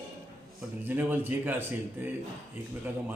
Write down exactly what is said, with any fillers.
पण रिजनेबल जे काय असेल ते एकमेकाचा